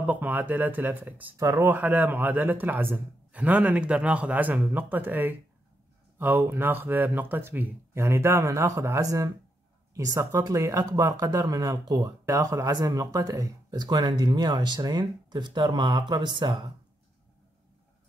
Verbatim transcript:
نطبق معادلة ال اف اكس، فنروح على معادلة العزم. هنا نقدر ناخذ عزم بنقطة A أو ناخذه بنقطة B، يعني دائما آخذ عزم يسقط لي أكبر قدر من القوى. آخذ عزم بنقطة A بتكون عندي المية وعشرين تفتر مع عقرب الساعة،